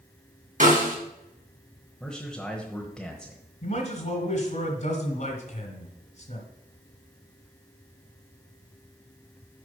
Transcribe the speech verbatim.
Mercer's eyes were dancing. You might as well wish for a dozen light cannon. Snap.